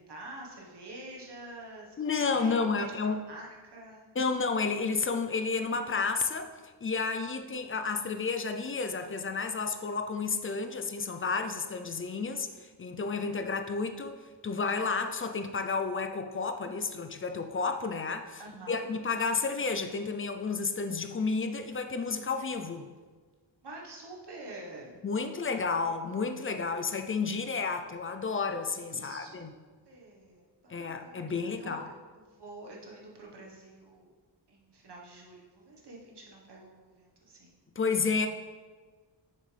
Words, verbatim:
Tá, cervejas, Não, não, é, comer de é alguma um, marca. não, não, ele- eles são, ele é numa praça, e aí tem a- as cervejarias artesanais, elas colocam um stand, assim, são vários standzinhos, então o evento é gratuito, tu vai lá, tu só tem que pagar o ecocopo ali, se tu não tiver teu copo, né, e, Aham. e pagar a cerveja. Tem também alguns stands de comida e vai ter música ao vivo. Ah, que super! Muito legal, muito legal, isso aí tem direto, eu adoro, assim, sabe? Super! É, é bem legal. Eu vou, eu tô indo pro Brasil em final de julho. Vou ver se de repente não pego algum evento assim. Pois é,